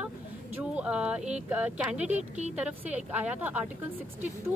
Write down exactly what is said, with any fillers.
जो एक कैंडिडेट की तरफ से एक आया था आर्टिकल बासठ